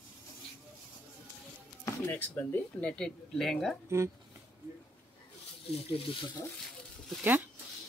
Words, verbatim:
Next बंदी नेटेड लहंगा, नेटेड दुपट्टा। Okay,